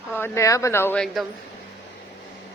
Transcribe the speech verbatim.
हाँ नया बना हुआ है एकदम।